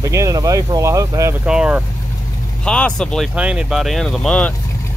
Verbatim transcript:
Beginning of April, I hope to have the car possibly painted by the end of the month.